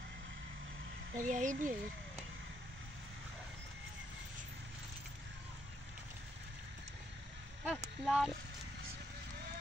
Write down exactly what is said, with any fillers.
Dari ini ya. Ah, lan.